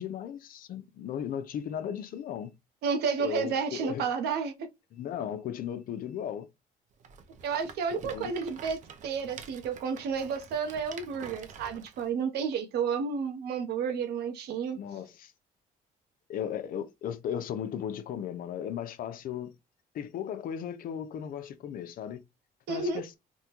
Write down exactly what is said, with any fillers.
Mas não, não tive nada disso, não. Não teve um eu, reset eu, no paladar? Não, continuou tudo igual. Eu acho que a única coisa de besteira, assim, que eu continuei gostando é hambúrguer, sabe? Tipo, aí não tem jeito. Eu amo um hambúrguer, um lanchinho. Nossa. Eu, eu, eu, eu sou muito bom de comer, mano. É mais fácil. Tem pouca coisa que eu, que eu não gosto de comer, sabe? Uhum.